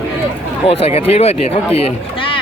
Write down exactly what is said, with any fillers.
โอ้ใส่กะทิด้วยเดี๋ยวข้าวกี